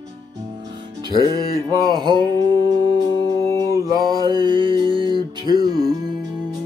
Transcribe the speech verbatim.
Take my whole life too.